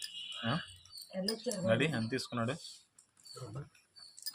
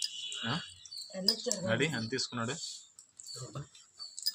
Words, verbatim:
ready ఎంత తీసుకున్నాడు